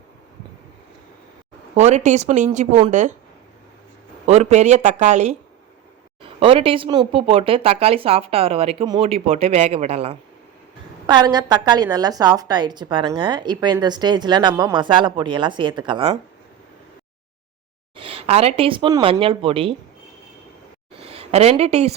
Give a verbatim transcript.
ஒரு டீஸ்பூன் இஞ்சி பூண்டு, ஒரு பெரிய தக்காளி, ஒரு டீஸ்பூன் உப்பு போட்டு தக்காளி சாஃப்டாக வர வரைக்கும் மூடி போட்டு வேக விடலாம். பாருங்கள், தக்காளி நல்லா சாஃப்ட் ஆகிடுச்சு பாருங்கள். இப்போ இந்த ஸ்டேஜில் நம்ம மசாலா பொடியெல்லாம் சேர்த்துக்கலாம். அரை டீஸ்பூன் மஞ்சள் பொடி, ரெண்டு டீஸ்பூன்